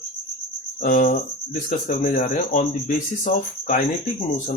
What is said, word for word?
discuss करने जा रहे हैं on the basis of kinetic motion